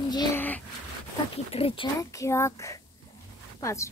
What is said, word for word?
Będzie taki tryczek jak... Patrz.